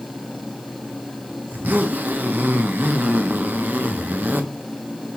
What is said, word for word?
(no speech)